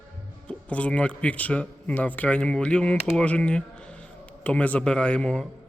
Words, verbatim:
повзунок Picture на в крайньому лівому положенні, то ми забираємо